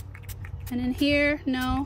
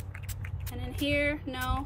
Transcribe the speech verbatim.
And in here, no.